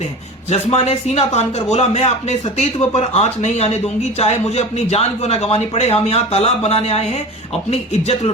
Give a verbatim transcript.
जस्मा ने सीना तानकर बोला, मैं अपने सतीत्व पर आंच नहीं आने दूंगी, चाहे मुझे अपनी जान क्यों ना गंवानी पड़े। हम यहाँ तालाब बनाने आए हैं, अपनी इज्जत